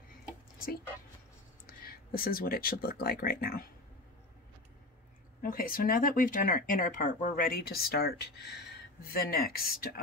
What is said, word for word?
See? This is what it should look like right now. Okay, so now that we've done our inner part, we're ready to start the next